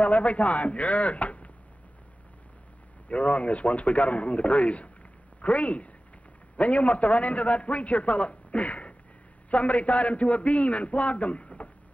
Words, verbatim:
Well, every time. Yes. You're wrong this once. We got him from the Crees. Crees? Then you must have run into that preacher fellow. Somebody tied him to a beam and flogged him.